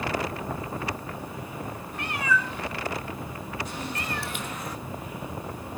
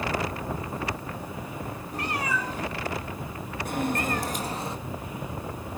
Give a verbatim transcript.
(no speech)